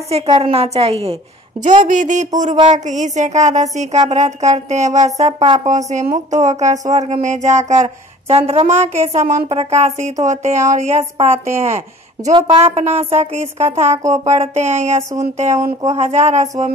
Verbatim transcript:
से करना चाहिए। जो विधि पूर्वक इस एकादशी का व्रत करते हैं वह सब पापों से मुक्त होकर स्वर्ग में जाकर चंद्रमा के समान प्रकाशित होते हैं और यश पाते हैं। जो पाप नाशक इस कथा को पढ़ते हैं या सुनते हैं उनको हजार अश्व